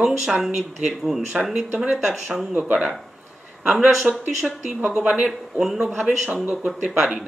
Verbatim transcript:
এবং সান্নিধ্যের গুণ। সান্নিধ্য মানে তার সঙ্গ করা। আমরা সত্যি সত্যি ভগবানের অন্যভাবে সঙ্গ করতে পারি না।